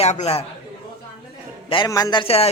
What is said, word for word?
आपला डायरेक्ट मानदारच्या